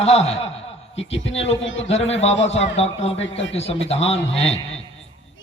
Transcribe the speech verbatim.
कहा है कि कितने लोगों के घर में बाबा साहब डॉक्टर अम्बेडकर के संविधान हैं।